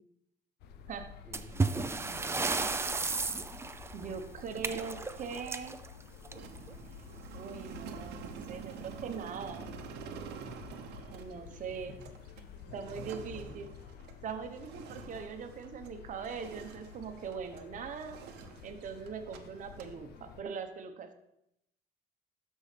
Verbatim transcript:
Yo creo que... Uy, no sé, yo creo que nada. No sé, está muy difícil. Está muy difícil porque hoy yo pienso en mi cabello, entonces como que bueno, nada, entonces me compro una peluca, pero las pelucas